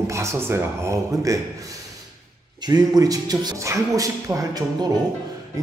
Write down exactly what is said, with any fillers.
봤었어요. 어, 근데 주인분이 직접 살고 싶어 할 정도로